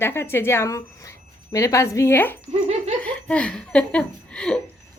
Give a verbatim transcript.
দেখাচ্ছে যে আম मेरे पास भी है